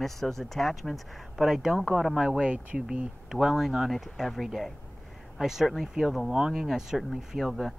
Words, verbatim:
miss those attachments, but I don't go out of my way to be dwelling on it every day. I certainly feel the longing, I certainly feel the